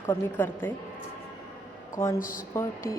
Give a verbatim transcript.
कमी करते. कॉन्स्पर्टी